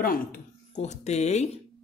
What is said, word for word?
Pronto, cortei.